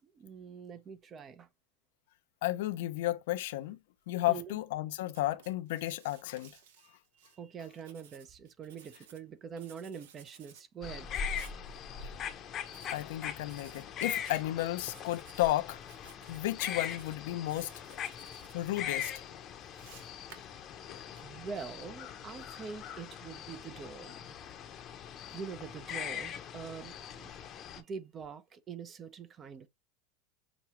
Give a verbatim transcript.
Mm, let me try. I will give you a question. You have Hmm. to answer that in British accent. Okay, I'll try my best. It's going to be difficult because I'm not an impressionist. Go ahead. I think you can make it. If animals could talk, which one would be most rudest? Well, I think it would be the dog. You know that the dog, um, they bark in a certain kind of